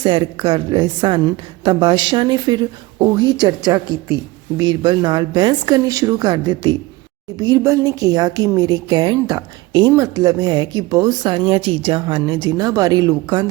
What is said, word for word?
ਸੈਰ ਕਰ ਰਹੇ ਸਨ ਤਾਂ ਬਾਦਸ਼ਾਹ ਨੇ ਫਿਰ ਉਹੀ ਚਰਚਾ ਕੀਤੀ। ਬੀਰਬਲ ਨਾਲ ਬਹਿਸ ਕਰਨੀ ਸ਼ੁਰੂ ਕਰ ਦਿੱਤੀ। ਬੀਰਬਲ ਨੇ ਕਿਹਾ ਕਿ ਮੇਰੇ ਕਹਿਣ ਦਾ ਇਹ ਮਤਲਬ ਹੈ ਕਿ ਬਹੁਤ ਸਾਰੀਆਂ ਚੀਜ਼ਾਂ ਹਨ ਜਿਨ੍ਹਾਂ ਬਾਰੇ ਲੋਕਾਂ